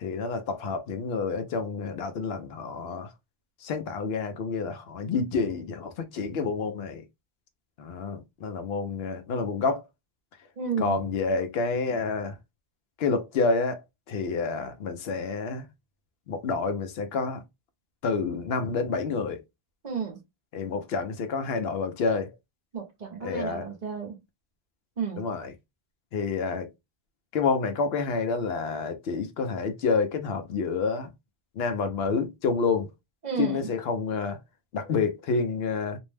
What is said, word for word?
thì nó là tập hợp những người ở trong Đạo Tin Lành họ sáng tạo ra, cũng như là họ duy trì và họ phát triển cái bộ môn này. Đó, nó là môn nó là nguồn gốc. Ừ. Còn về cái cái luật chơi á, thì mình sẽ một đội mình sẽ có từ năm đến bảy người. Ừ. Thì một trận sẽ có hai đội vào chơi. Một trận có thì, hai đội vào chơi. Ừ. Đúng rồi. Thì cái môn này có cái hay đó là chỉ có thể chơi kết hợp giữa nam và nữ chung luôn. Ừ. Chứ nó sẽ không đặc biệt thiên